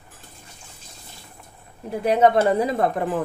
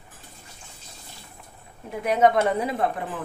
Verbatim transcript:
இந்த தேங்காய் பால் வந்து நம்ம அப்புறமா